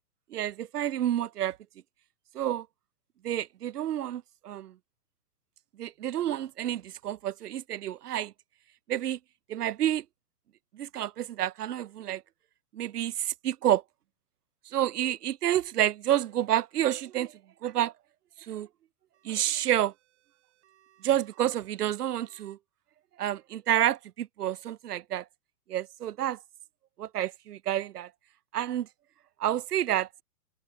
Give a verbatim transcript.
Yes, they find it more therapeutic. So they they don't want um they, they don't want any discomfort, so instead they will hide. Maybe they might be this kind of person that cannot even like maybe speak up, so he, he tends to like just go back, he or she tends to go back to his shell, just because of he does not want to um interact with people or something like that. Yes, so that's what I feel regarding that. And I will say that